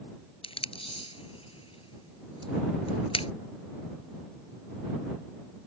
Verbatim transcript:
(no speech)